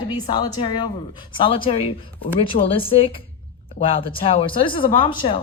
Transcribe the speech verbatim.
to be solitary over solitary, ritualistic. Wow, the Tower. So this is a bombshell.